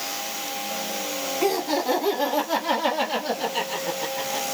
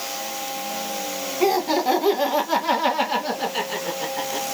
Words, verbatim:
(no speech)